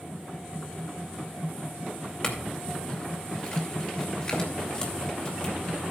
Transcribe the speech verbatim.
(no speech)